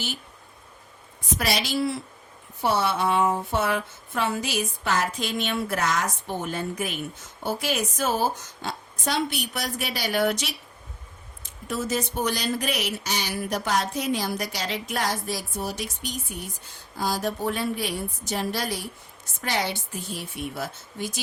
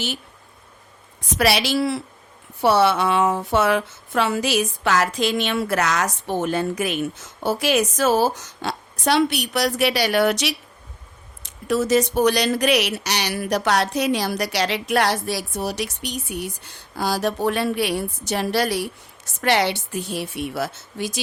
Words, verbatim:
spreading for uh, for from this Parthenium grass pollen grain. Okay, so uh, some people get allergic to this pollen grain, and the Parthenium, the carrot glass, the exotic species, uh, the pollen grains generally spreads the hay fever, which is